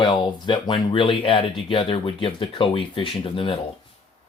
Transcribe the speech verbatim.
twelve that when really added together would give the coefficient of the middle.